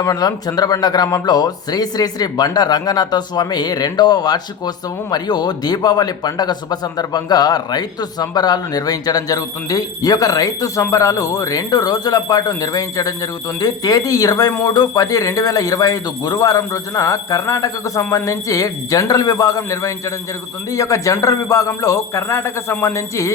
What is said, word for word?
మండలం చంద్రబండ గ్రామంలో శ్రీ శ్రీ శ్రీ బండ రంగనాథ స్వామి రెండవ వార్షికోత్సవం మరియు దీపావళి పండగ శుభ సందర్భంగా రైతు సంబరాలు నిర్వహించడం జరుగుతుంది. ఈ యొక్క రైతు సంబరాలు రెండు రోజుల పాటు నిర్వహించడం జరుగుతుంది. తేదీ ఇరవై మూడు పది రెండు వేల ఇరవై ఐదు గురువారం రోజున కర్ణాటకకు సంబంధించి జనరల్ విభాగం నిర్వహించడం జరుగుతుంది. ఈ యొక్క జనరల్ విభాగంలో కర్ణాటక సంబంధించి